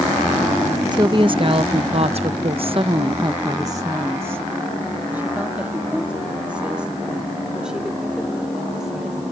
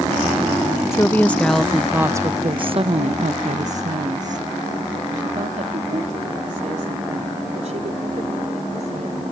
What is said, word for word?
Sylvia's galloping thoughts were pulled suddenly out by his silence. She felt that he wanted her to say something, but she could think of nothing to say.